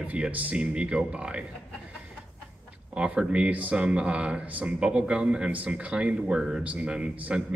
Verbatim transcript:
if he had seen me go by. Offered me some, uh, some bubble gum and some kind words, and then sent me